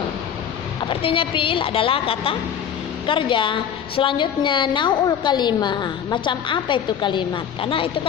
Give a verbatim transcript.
Apa artinya fi'il? Adalah kata kerja. Selanjutnya nau'ul kalimah. Macam apa itu kalimat? Karena itu